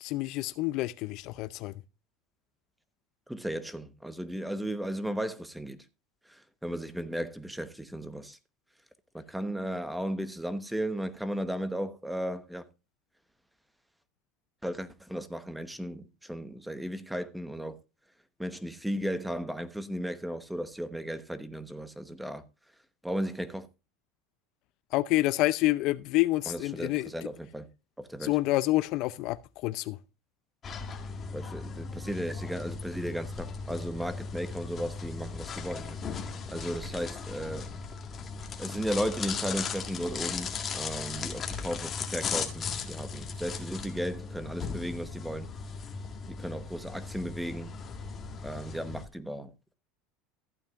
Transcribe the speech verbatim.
ziemliches Ungleichgewicht auch erzeugen. Tut es ja jetzt schon. Also, die, also, also man weiß, wo es hingeht, wenn man sich mit Märkten beschäftigt und sowas. Man kann äh, A und B zusammenzählen und dann kann man dann damit auch, äh, ja, das machen Menschen schon seit Ewigkeiten und auch Menschen, die viel Geld haben, beeinflussen die Märkte dann auch so, dass sie auch mehr Geld verdienen und sowas. Also da braucht man sich keinen Kopf. Okay, das heißt, wir äh, bewegen uns in, in, in, auf jeden Fall auf der Welt. So oder so schon auf dem Abgrund zu. Das passiert ja, jetzt, also passiert ja ganz Tag. Also Market Maker und sowas, die machen, was sie wollen. Also das heißt, äh, es sind ja Leute, die Entscheidungen treffen dort oben, ähm, die auch die kaufen, was die verkaufen. Die haben selbst so viel Geld, können alles bewegen, was die wollen. Die können auch große Aktien bewegen. Ähm, die haben Macht über